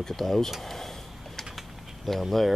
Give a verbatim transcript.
Look at those down there.